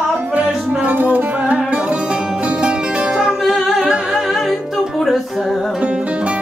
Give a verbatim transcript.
Obras não houveram, somente o coração.